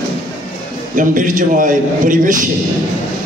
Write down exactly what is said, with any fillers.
গাম্ভীর্যময় পরিবেশে